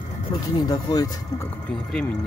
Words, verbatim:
Вроде не доходит, ну как время